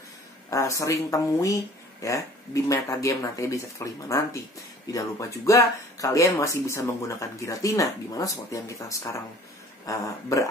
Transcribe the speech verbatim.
uh, sering temui ya di metagame nanti di set kelima nanti. Tidak lupa juga kalian masih bisa menggunakan Giratina, dimana seperti yang kita sekarang uh, berada